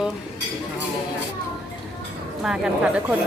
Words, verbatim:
มากันค่ะทุกคน